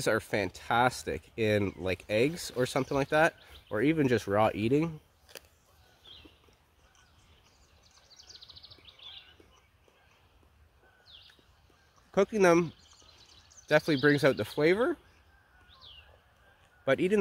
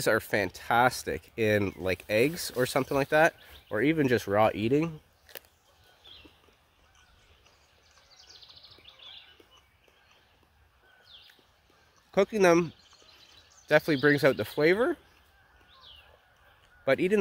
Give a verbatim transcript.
These are fantastic in like eggs or something like that, or even just raw eating. Cooking them definitely brings out the flavor, but eating